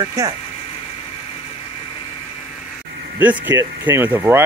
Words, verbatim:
cat. This kit came with a variety